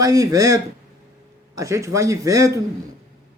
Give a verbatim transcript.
vai vivendo. A gente vai vivendo no mundo.